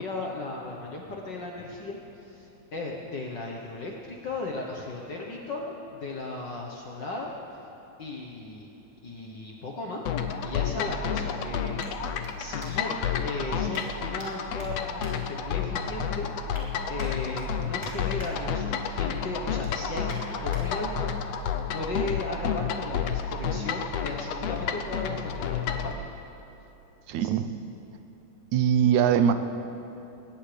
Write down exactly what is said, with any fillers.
La, la mayor parte de la energía es de la hidroeléctrica, de la geotérmica, de la solar y, y poco más. Y esa es la cosa que si bien eh, son una actualmente muy eficiente, eh, no genera lo suficiente, o sea, si hay un alto, puede acabar con la desconexión de absolutamente toda la energía. Sí. Y además